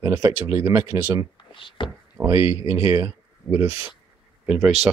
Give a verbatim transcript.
then effectively the mechanism, that is in here, would have been very